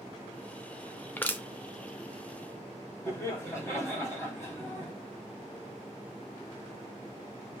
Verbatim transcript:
(no speech)